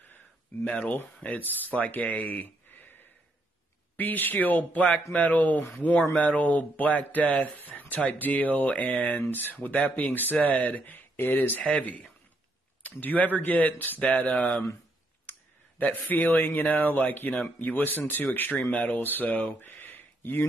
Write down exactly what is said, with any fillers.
metal. It's like a bestial black metal, war metal, Black Death type deal. And with that being said, it is heavy. Do you ever get that um, that feeling, you know, like, you know, you listen to extreme metal, so you